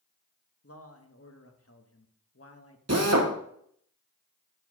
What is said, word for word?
Law and order upheld him, while I